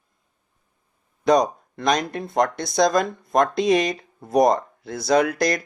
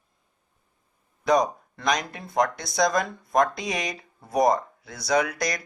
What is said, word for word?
The nineteen forty-seven forty-eight war resulted